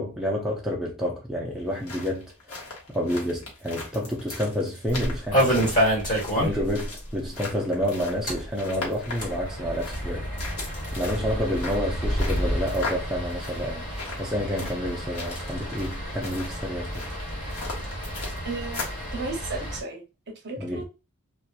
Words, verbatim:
ليه علاقة أكتر بالطاقة، يعني الواحد بجد أو بيجس يعني طاقته بتستنفذ فين؟ بيشحنها. Other than fan take one. الانتروفيرت بتستنفذ لما يقعد مع ناس ويشحنها لما يقعد لوحده، والعكس مع الاكستروفيرت. مالوش علاقة بالنوع السوشيال ولا لأ، أو ده بتاع مع ناس ولا لأ. بس أنا كان كملي بس حبيت إيه كملي بس طب عايز أسألك سؤال اتفرجت